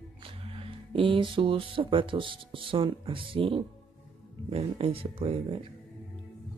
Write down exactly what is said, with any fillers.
Y sus zapatos son así. Ven, ahí se puede ver.